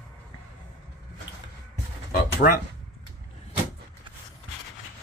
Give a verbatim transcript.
up front.